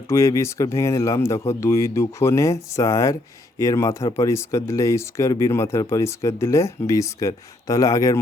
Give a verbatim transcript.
Two A B square ভেঙে নিলাম। দেখো দুই দুখনে চার, এর মাথার পর স্কোয়ার দিলে এ স্কোয়ার, বির মাথার পর স্কোয়ার দিলে বি স্কোয়ার। তাহলে আগের